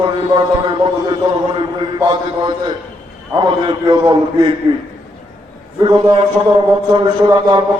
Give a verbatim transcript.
নির্বাচনের মধ্য দিয়ে জনগণের নির্বাচিত হয়েছে আমাদের প্রিয় দল বিএনপি। বিগত সতেরো বছরের স্বৈরাচার